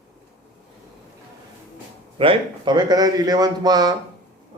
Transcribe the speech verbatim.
Right. તમે કદાચ ઇલેવન્થમાં